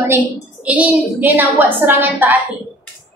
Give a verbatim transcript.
Ni, ini dia nak buat serangan terakhir.